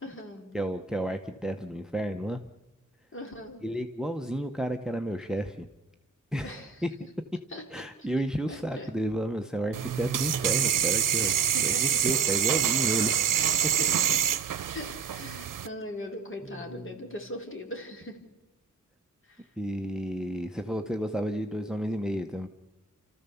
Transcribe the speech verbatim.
Aham. que é o, que é o arquiteto do inferno lá. Aham. Ele é igualzinho o cara que era meu chefe. E eu enchi o saco dele, falando, meu, você é o arquiteto do inferno, os caras aqui, ó. É você, você é igualzinho ele. Ai, meu Deus, coitado, deve ter sofrido. E você falou que você gostava de Dois Homens e Meio, então.